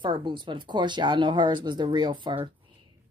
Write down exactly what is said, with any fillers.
fur boots. But, of course, y'all know hers was the real fur.